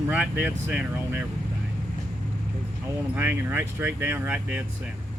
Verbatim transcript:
right dead center on everything. I want them hanging right straight down, right dead center.